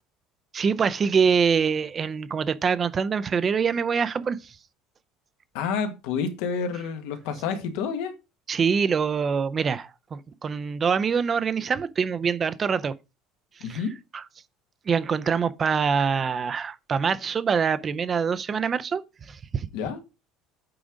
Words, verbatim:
Sí, pues así que, en, como te estaba contando, en febrero ya me voy a Japón. Ah, ¿pudiste ver los pasajes y todo ya? Sí, lo, mira, con, con dos amigos nos organizamos, estuvimos viendo harto rato. Ujú. Y encontramos para pa marzo, para la primera dos semanas de marzo, ¿Ya?